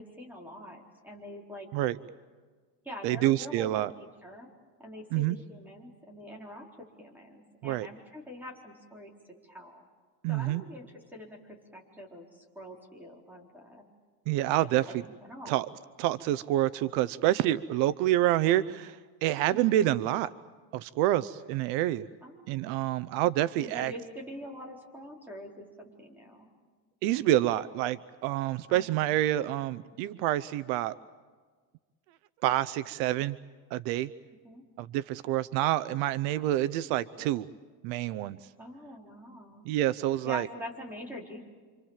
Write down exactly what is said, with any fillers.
seen a lot, and they've, like Right. Yeah, They they're do they're see a like lot. nature, and they see the Mhm. humans, and they interact with humans, and Right. I'm sure they have some stories to tell. So I Mhm. would be interested in the perspective of squirrel's view of the Yeah, I'll people definitely in general. talk talk to the squirrel too, 'cause especially locally around here, it haven't Mhm. been a lot of squirrels in the area, and, Oh. um, I'll definitely There ask used to be a lot of squirrels, or is this something new? It used to be a lot, like, um, especially in my Okay. area, um, you could probably see about five, six, seven a day Mhm. of different squirrels. Now in my neighborhood, it's just, like, two main ones. Oh, wow. Yeah, so it's Yeah, like so that's a major de